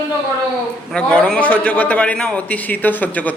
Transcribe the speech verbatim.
আমরা গরমও সহ্য করতে পারি না, অতি শীতও সহ্য করতে